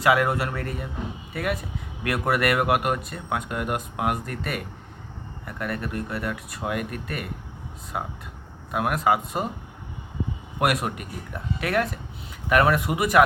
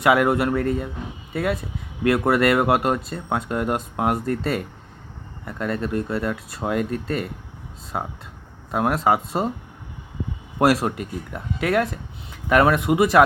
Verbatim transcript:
চালের ওজন বেরিয়ে যাবে, ঠিক আছে। বিয়োগ করে দেখবে কত হচ্ছে, পাঁচ করে দশ পাঁচ দিতে, এক আর একে দুই করে আট ছয় দিতে সাত, তার মানে সাতশো পঁয়ষট্টি কিগ্রা, ঠিক আছে। তার মানে শুধু চাল